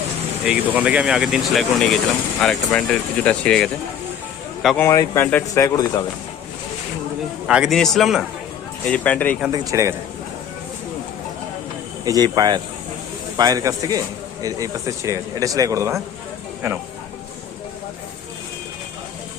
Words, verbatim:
এই দোকান থেকে আমি আগের দিন সেলাই করে নিয়ে গেছিলাম, আর একটা প্যান্টের কিছুটা ছিঁড়ে গেছে। কাকু আমার এই প্যান্টটা সেলাই করে দিতে হবে। আগের দিন এসেছিলাম না, এই যে প্যান্টের এইখান থেকে ছিঁড়ে গেছে, এই যে এই পায়ের পায়ের কাছ থেকে এই পাশ থেকে ছিঁড়ে গেছে, এটা সেলাই করে দেবো। হ্যাঁ কেন